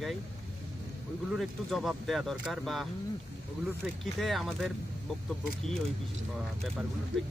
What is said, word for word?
ওইগুলোর একটু জবাব দেওয়া দরকার বা ওগুলোর প্রেক্ষিতে আমাদের বক্তব্য কি ওই ব্যাপারগুলোর